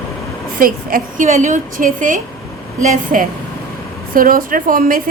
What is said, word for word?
six, x की value छः से लेस है, सो रोस्टेड फॉर्म में से